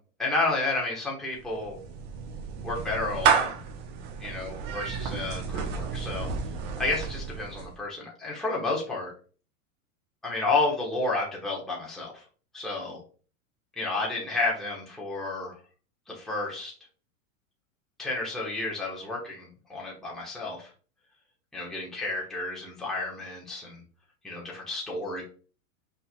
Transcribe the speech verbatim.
And not only that, I mean, some people work better alone, you know, versus uh, group work. So I guess it just depends on the person. And for the most part, I mean, all of the lore I've developed by myself. So, you know, I didn't have them for the first ten or so years I was working on it by myself, you know, getting characters, environments, and, you know, different story